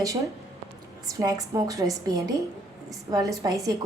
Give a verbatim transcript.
Special snacks box recipe అండి. వాళ్ళు spicy ఎక్కువ